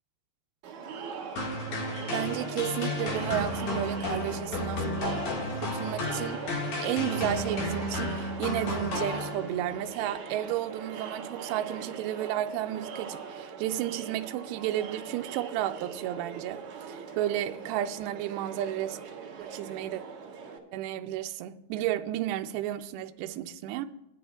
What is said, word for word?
Bence kesinlikle bir hayatın böyle kargaşasından kurtulmak için en güzel şey bizim için yine edineceğimiz hobiler. Mesela evde olduğumuz zaman çok sakin bir şekilde böyle arkadan müzik açıp resim çizmek çok iyi gelebilir. Çünkü çok rahatlatıyor bence. Böyle karşına bir manzara resim çizmeyi de deneyebilirsin. Biliyorum, bilmiyorum seviyor musun resim çizmeyi?